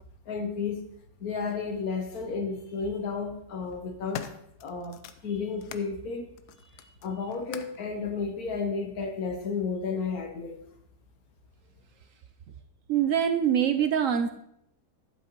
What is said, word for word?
and fees. They are a lesson in slowing down uh, without uh, feeling guilty about it, and maybe I need that lesson more than I admit. Then maybe the answer